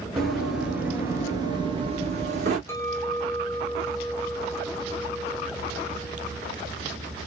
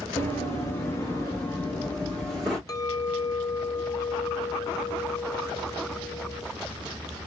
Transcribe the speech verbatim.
(no speech)